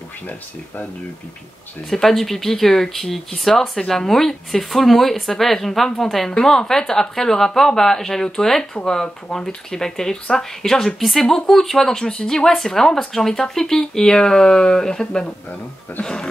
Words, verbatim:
Au final, c'est pas du pipi. C'est pas du pipi que, qui, qui sort, c'est de la mouille. C'est full mouille et ça s'appelle être une femme fontaine. Moi, en fait, après le rapport, bah, j'allais aux toilettes pour, euh, pour enlever toutes les bactéries, tout ça. Et genre, je pissais beaucoup, tu vois. Donc je me suis dit, ouais, c'est vraiment parce que j'ai envie de faire pipi. Et, euh, et en fait, bah non. Bah non, parce que